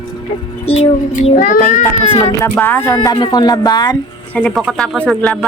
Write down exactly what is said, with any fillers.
Ito tayo tapos maglaba. So, ang dami kong laban. So, hindi po ako tapos naglaba.